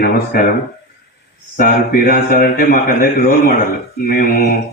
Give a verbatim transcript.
నమస్కారం. Sir Peera sir అంటే మాకు అందరికి రోల్ మోడల్. మేము